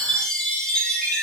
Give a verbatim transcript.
(no speech)